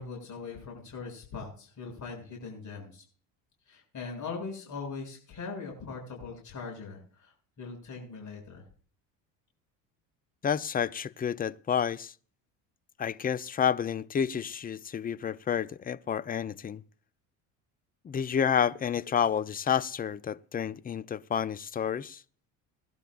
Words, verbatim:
neighborhoods away from tourist spots, you'll find hidden gems. And always, always carry a portable charger. You'll thank me later. That's such a good advice. I guess traveling teaches you to be prepared eh, for anything. Did you have any travel disaster that turned into funny stories?